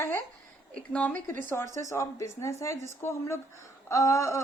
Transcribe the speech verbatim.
है economic resources of business है, जिसको हम लोग